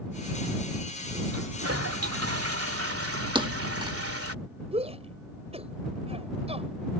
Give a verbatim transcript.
(no speech)